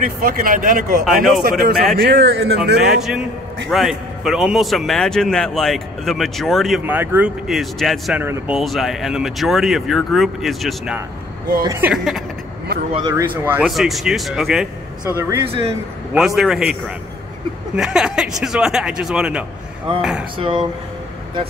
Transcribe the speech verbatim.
pretty fucking identical. I know, almost like but imagine, a mirror in the imagine, middle. Right, but almost imagine that like the majority of my group is dead center in the bullseye, and the majority of your group is just not. Well, see, well the reason why. What's the excuse? Okay. So the reason. Was there a hate crime? I just want. I just want to know. Um. So that's.